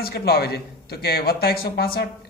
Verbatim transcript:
કેટલો આવે છે તો કે વત્તા એકસો પાસઠ